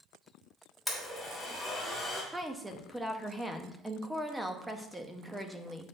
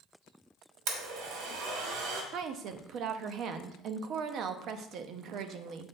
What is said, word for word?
Hyacinth put out her hand, and Coronel pressed it encouragingly.